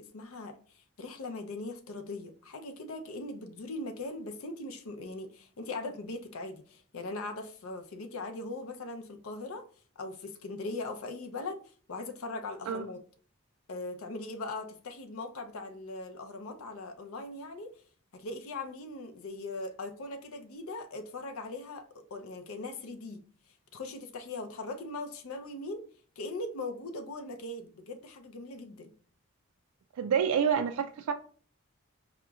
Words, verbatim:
اسمها رحلة ميدانية افتراضية، حاجة كده كأنك بتزوري المكان بس انت مش في يعني انت قاعدة في بيتك عادي. يعني انا قاعدة في في بيتي عادي، هو مثلا في القاهرة او في اسكندرية او في اي بلد، وعايزة اتفرج على اه. الاهرامات. آه، تعملي ايه بقى؟ تفتحي الموقع بتاع ال- الاهرامات على اونلاين يعني، هتلاقي فيه عاملين زي ايقونة كده جديدة اتفرج عليها، يعني كأنها ثري دي. بتخشي تفتحيها وتحركي الماوس شمال ويمين كأنك موجودة جوه المكان، بجد حاجة جميلة جدا. تصدقي ايوه انا فاكره فعلا